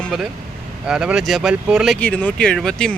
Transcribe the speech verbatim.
ഒമ്പത് അതേപോലെ ജബൽപൂറിലേക്ക് ഇരുന്നൂറ്റി എഴുപത്തി